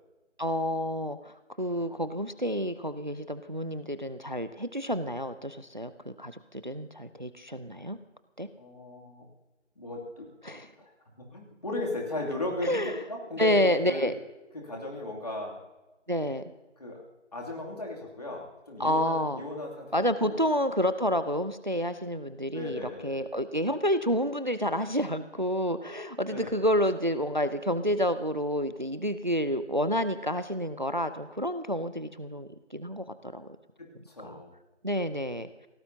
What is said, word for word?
어 그 거기 홈스테이 거기 계시던 부모님들은 잘 해 주셨나요? 어떠셨어요? 그 가족들은 잘 대해 주셨나요? 그때? 어 뭐 또 모르겠어요. 잘 노력은 했겠죠? 근데 이제 네 그 네. 그 가정이 뭔가 네. 그 아줌마 혼자 계셨고요. 좀 이혼한 어. 이혼한 상태여 맞아요. 갖고 보통은 그렇더라고요. 홈스테이 하시는 분들이 이렇게 네네. 어 이게 형편이 좋은 분들이 잘 하지 않고 어쨌든 네. 그걸로 이제 뭔가 이제 경제적으로 이제 이득을 원하니까 하시는 거라 좀 그런 경우들이 종종 있긴 한 것 같더라고요 저도 보니까. 그쵸. 네네.